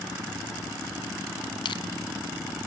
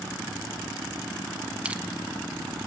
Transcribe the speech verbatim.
(no speech)